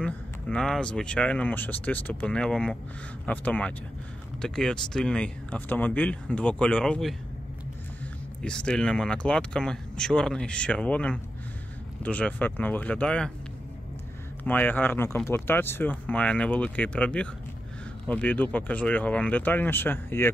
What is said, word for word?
на звичайному шестиступеневому автоматі. Такий от стильний автомобіль, двокольоровий, із стильними накладками, чорний, з червоним, дуже ефектно виглядає. Має гарну комплектацію, має невеликий пробіг, обійду, покажу його вам детальніше. Є